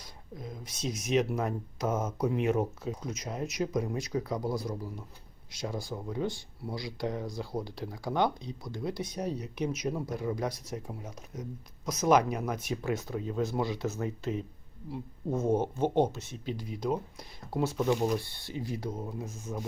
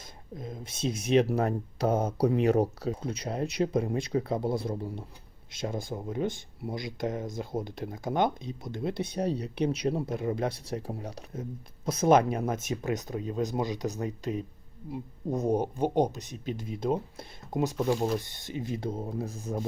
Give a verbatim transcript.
всіх з'єднань та комірок, включаючи перемичку, яка була зроблена. Ще раз оговорюсь, можете заходити на канал і подивитися, яким чином перероблявся цей акумулятор. Посилання на ці пристрої ви зможете знайти в описі під відео. Кому сподобалось відео, не забудьте